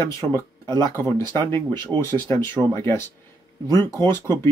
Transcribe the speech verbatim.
stems from a, a lack of understanding, which also stems from, I guess, root cause could be